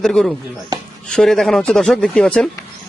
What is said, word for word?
গরু সরিয়ে দেখানো হচ্ছে দর্শক, দেখতে পাচ্ছেন।